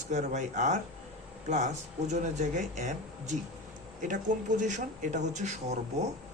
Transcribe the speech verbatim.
Square by R plus ওজনের জায়গায় M G. এটা কোন পজিশন? এটা হচ্ছে সর্ব